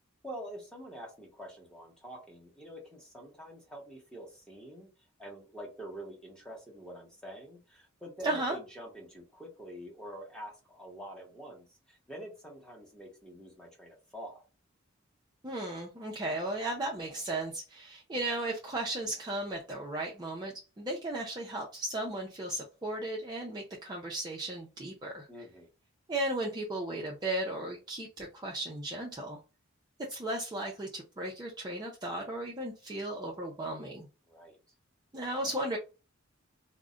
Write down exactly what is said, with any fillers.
Well, if someone asks me questions while I'm talking, you know, it can sometimes help me feel seen and like they're really interested in what I'm saying. But then if they Uh-huh. jump in too quickly or ask a lot at once, then it sometimes makes me lose my train of thought. Hmm. Okay. Well, yeah, that makes sense. You know, if questions come at the right moment, they can actually help someone feel supported and make the conversation deeper. Hmm. And when people wait a bit or keep their question gentle, it's less likely to break your train of thought or even feel overwhelming. Right. Now, I was wondering,